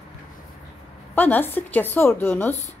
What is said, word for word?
Bana sıkça sorduğunuz